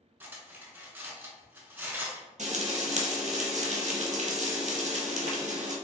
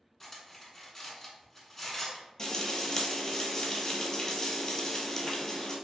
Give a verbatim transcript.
(no speech)